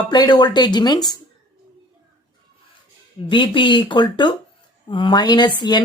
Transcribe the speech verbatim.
applied voltage means V P equal to minus N